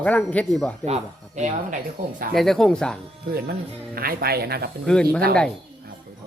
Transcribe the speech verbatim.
กำลังเฮ็ดนี่บ่เป็นนี่บ่แต่ว่ามันได้แต่โครงสร้างได้แต่โครงสร้างพื้นมันหายไปนะครับเป็นพื้นมันทันได้